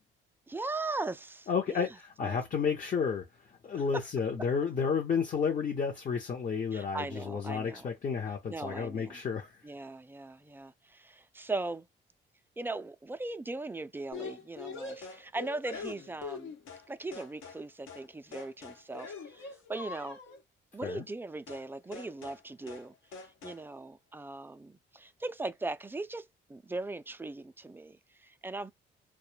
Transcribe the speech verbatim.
Yes. Okay, I I have to make sure. Listen, there there have been celebrity deaths recently that I I just know, was I not know. expecting to happen, so No, I I gotta make know. sure. Yeah, yeah, yeah. So, you know, what do you do in your daily, you know, life? I know that he's um like he's a recluse, I think he's very to himself. But you know, what do you Fair. do every day? Like what do you love to do? You know, um things like that cuz he's just very intriguing to me. And I've